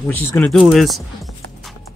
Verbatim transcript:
What she's gonna do is